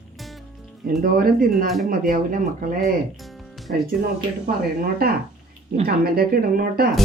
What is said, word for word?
എന്തോരം തിന്നാലും മതിയാവില്ല മക്കളെ. കഴിച്ച് നോക്കിയിട്ട് പറയണോട്ടാ, ഈ കമൻ്റൊക്കെ ഇടണോട്ടാ.